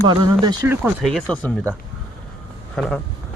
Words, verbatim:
바르는데 실리콘 세 개 썼습니다. 하나